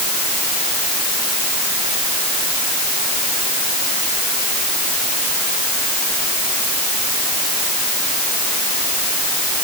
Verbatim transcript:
(no speech)